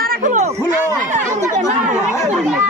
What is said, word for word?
খুলো খুলো